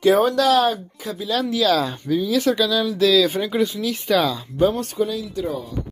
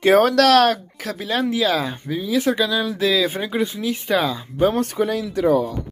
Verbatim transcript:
¿Qué onda, Capilandia? Bienvenidos al canal de Franco Ilusionista. Vamos con la intro.